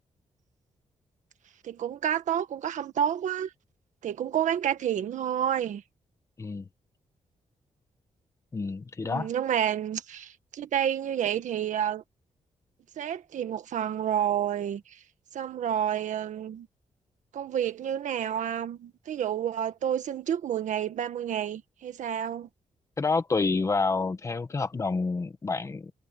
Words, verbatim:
Thì cũng có tốt cũng có không tốt á, thì cũng cố gắng cải thiện thôi. Ừ. Ừ, thì Ừ, đó. nhưng mà chia tay như vậy thì ờ, sếp thì một phần rồi, xong rồi ờ, công việc như nào à? Thí dụ ờ, tôi xin trước mười ngày ba mươi ngày hay sao? Cái đó tùy vào theo cái hợp đồng bạn